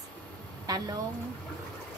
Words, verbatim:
Talong